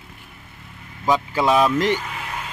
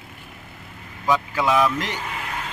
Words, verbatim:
Bat kalami